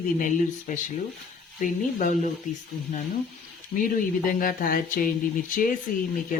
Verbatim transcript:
ఇది నెల్లూరు స్పెషల్. దీన్ని బౌల్లో తీసుకుంటున్నాను. మీరు ఈ విధంగా తయారు చేయండి. మీరు చేసి మీకు